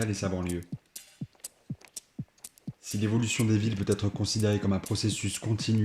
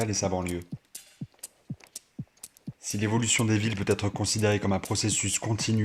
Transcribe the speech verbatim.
et sa banlieue. Si l'évolution des villes peut être considérée comme un processus continu